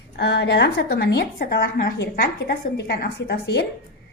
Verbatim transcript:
E, dalam satu menit setelah melahirkan kita suntikan oksitosin